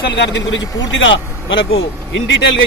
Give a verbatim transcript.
గారు దీని గురించి పూర్తిగా మనకు ఇన్ డీటెయిల్ గా